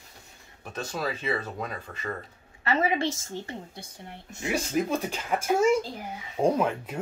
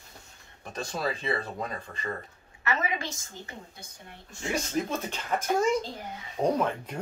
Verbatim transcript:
But this one right here is a winner for sure. I'm going to be sleeping with this tonight. You're going to sleep with the cat tonight? Yeah. Oh my goodness.